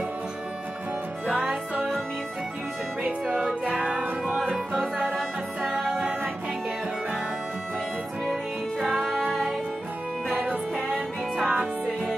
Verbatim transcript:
Dry soil means diffusion rates go down. Water flows out of my cell and I can't get around. When it's really dry, metals can be toxic.